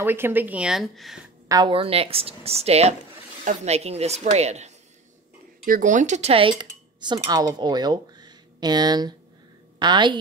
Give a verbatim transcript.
We can begin our next step of making this bread. You're going to take some olive oil, and I